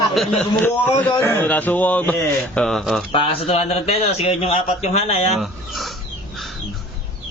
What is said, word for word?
Sumuko ka. Nasuko. Yeah. Uh, uh. Para sa two hundred pesos, yun yung apat yung hanay, ha? Uh.